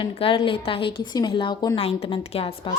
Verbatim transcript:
कर लेता है किसी महिलाओं को नाइन्थ मंथ के आसपास।